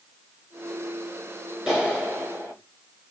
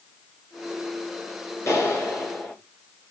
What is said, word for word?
(no speech)